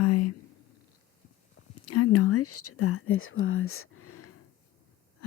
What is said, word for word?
I acknowledged that this was